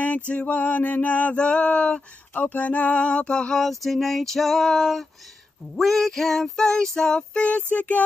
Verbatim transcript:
to one another, open up our hearts to nature. We can face our fears together.